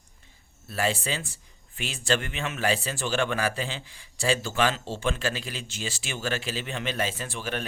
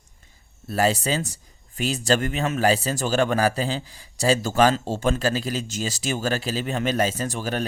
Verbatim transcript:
licence fees, जब भी हम लाइसेंस वगैरह बनाते हैं, चाहे दुकान ओपन करने के लिए जीएसटी वगैरह के लिए भी हमें लाइसेंस वगैरह